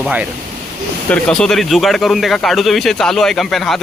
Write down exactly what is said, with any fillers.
बाहेर तर कसो तरी जुगाड करून ते का काढूचा विषय चालू आहे. गंप्यान हात